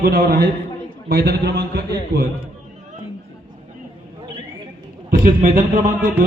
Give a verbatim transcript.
गुणावर आहे मैदान क्रमांक एक वर, तसेच मैदान क्रमांक दोन